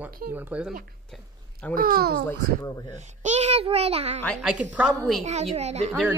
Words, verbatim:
Want, you want to play with him? Yeah. Okay. I'm going to oh. keep his lightsaber over here. It has red eyes. I, I could probably... Oh, it has you, red eyes. There,